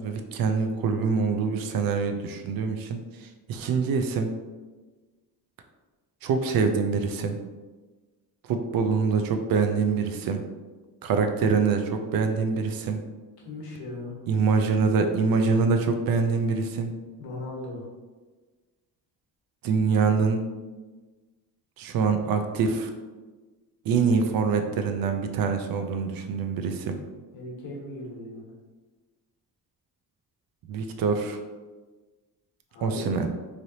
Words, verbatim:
Böyle kendi kulübüm olduğu bir senaryoyu düşündüğüm için. İkinci isim çok sevdiğim bir isim. Futbolunu da çok beğendiğim bir isim. Karakterini de çok beğendiğim bir isim. Kimmiş ya? İmajını da imajını da çok beğendiğim bir isim. Ronaldo. Dünyanın şu an aktif en iyi forvetlerinden bir tanesi olduğunu düşündüğüm bir isim. Harry mi geliyor? Victor Osimhen.